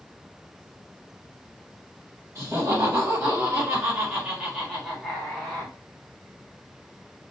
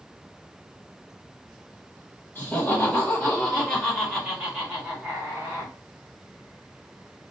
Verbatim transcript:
(no speech)